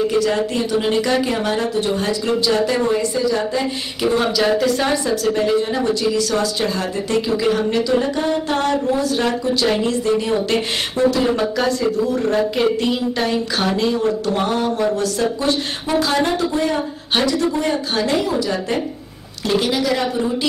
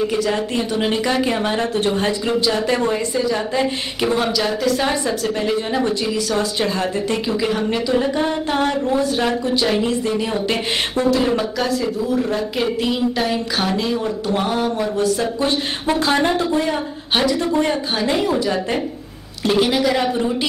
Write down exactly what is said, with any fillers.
लेके जाती हैं तो उन्होंने कहा कि हमारा तो जो हज ग्रुप जाता है वो ऐसे जाता है कि वो हम जाते सार सबसे पहले जो है ना वो चिली सॉस चढ़ा देते हैं, क्योंकि हमने तो लगातार रोज रात को चाइनीज देने होते हैं, वो फिर मक्का से दूर रख के तीन टाइम खाने और दुआम और वो सब कुछ, वो खाना तो गोया हज तो गोया खाना ही हो जाता है। लेकिन अगर आप रोटी